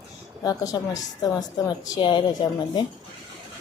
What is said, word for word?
कशा मस्त मस्त मच्छी आहे त्याच्यामध्ये.